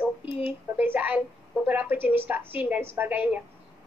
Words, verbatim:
O P, perbezaan beberapa jenis vaksin dan sebagainya.